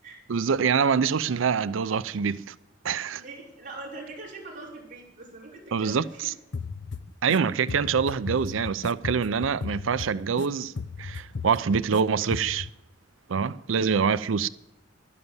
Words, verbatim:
بالظبط، يعني انا ما عنديش اوبشن ان انا اتجوز واقعد في البيت. إيه؟ لا انت كده شايفه خلاص في البيت، بس ممكن تتجوز. بالظبط. ايوه، ما أنا كده كده ان شاء الله هتجوز يعني، بس انا بتكلم ان انا ما ينفعش اتجوز واقعد في البيت اللي هو ما اصرفش. فاهم؟ لازم يبقى معايا فلوس.